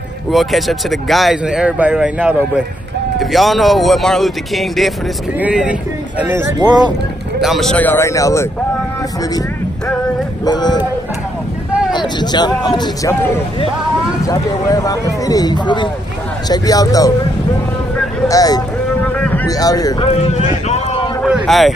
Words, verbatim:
We're gonna catch up to the guys and everybody right now though, but if y'all know what Martin Luther King did for this community and this world, then I'm gonna show y'all right now. Look, you feel me? Look, look. I'm gonna just jump. I'm gonna just jump in. I'm gonna just jump in wherever I can fit in. You feel me? Check me out though. Hey, we out here. Hey.